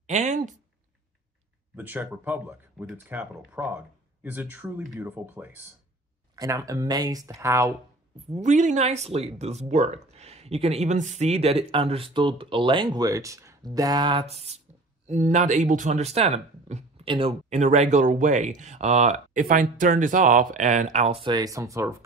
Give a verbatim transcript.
And the Czech Republic, with its capital Prague, is a truly beautiful place. And I'm amazed how really nicely this worked. You can even see that it understood a language that's not able to understand in a in a regular way. Uh, if I turn this off and I'll say some sort of